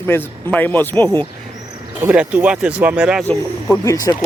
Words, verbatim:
Ми маємо змогу врятувати з вами разом побільше